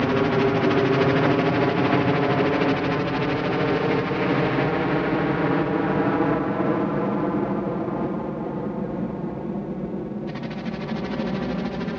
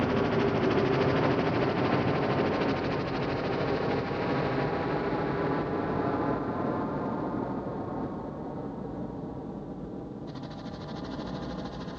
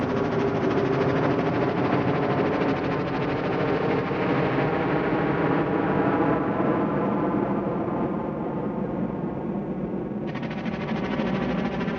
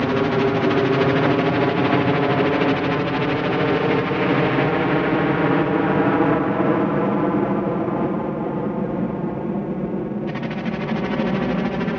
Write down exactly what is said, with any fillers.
(no speech)